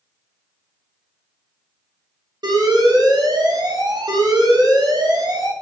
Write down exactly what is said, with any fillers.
(no speech)